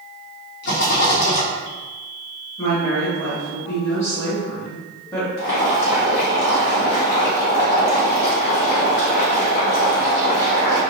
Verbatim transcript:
My married life will be no slavery, but